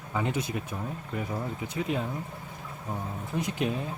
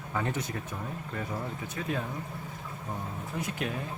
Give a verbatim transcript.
안 해주시겠죠. 그래서 이렇게 최대한 어, 손쉽게